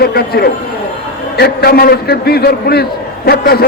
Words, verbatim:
দরকার ছিল। একটা মানুষকে দুইজন পুলিশ হত্যা